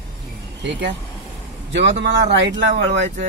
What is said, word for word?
ठीक आहे. जेव्हा तुम्हाला राईटला वळवायचं